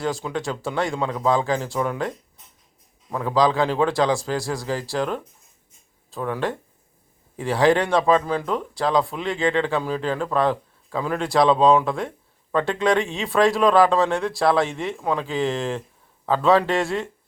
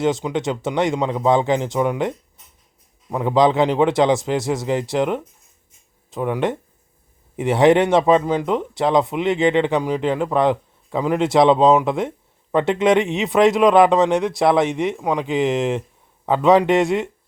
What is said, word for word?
చేసుకుంటే చెప్తున్నా. ఇది మనకు బాల్కనీ చూడండి, మనకు బాల్కనీ కూడా చాలా స్పేసియస్గా ఇచ్చారు చూడండి. ఇది హై రేంజ్ అపార్ట్మెంటు, చాలా ఫుల్లీ గేటెడ్ కమ్యూనిటీ అండి. ప్రా కమ్యూనిటీ చాలా బాగుంటుంది. పర్టికులర్ ఈ ప్రైజ్లో రావడం అనేది చాలా ఇది మనకి అడ్వాంటేజ్.